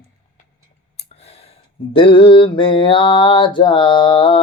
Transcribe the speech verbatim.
दिल में आ जा।